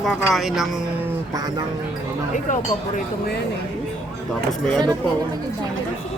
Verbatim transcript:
Kakain ng panang ano. Ikaw, paborito mo yan eh. Tapos may ano pa.